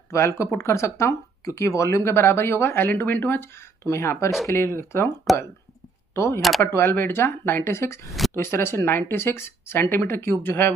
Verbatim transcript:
Twelve को put कर सकता हूँ क्योंकि वॉल्यूम के बराबर ही होगा L into B into H. तो मैं यहाँ पर इसके लिए लिखता हूँ ट्वेल्व। तो यहाँ पर ट्वेल्व एट जा नाइन्टी सिक्स। तो इस तरह से नाइन्टी सिक्स सेंटीमीटर क्यूब जो है